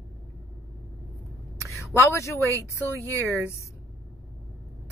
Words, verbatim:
Why would you wait two years